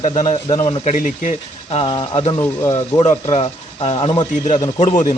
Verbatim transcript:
ದನ ದನವನ್ನು ಕಡಿಲಿಕ್ಕೆ ಅದನ್ನು ಗೋ ಡಾಕ್ಟರ್ ಅನುಮತಿ ಇದ್ದರೆ ಅದನ್ನು ಕೊಡ್ಬೋದೇನೋ.